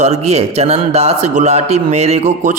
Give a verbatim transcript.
स्वर्गीय चनन दास गुलाटी मेरे को कुछ